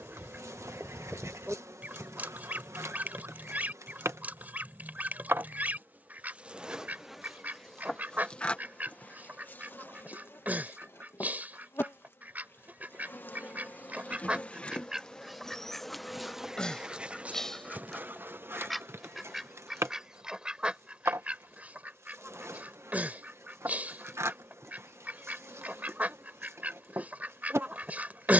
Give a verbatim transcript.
(no speech)